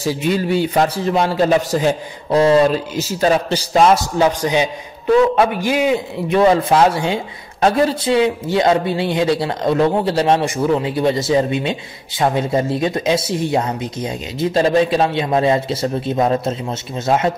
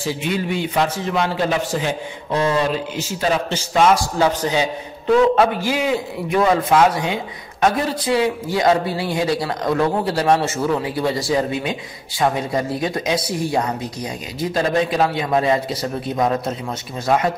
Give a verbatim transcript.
सजील भी फ़ारसी ज़ुबान का लफ्ज़ है और इसी तरह क़िस्तास लफ्ज़ है। तो अब ये जो अल्फाज हैं अगरचे ये अरबी नहीं है लेकिन लोगों के दरमियान मशहूर होने की वजह से अरबी में शामिल कर ली गई, तो ऐसे ही यहाँ भी किया गया। जी तलबा किराम, ये हमारे आज के सबक की इबारत तर्जुमा उसकी वजाहत।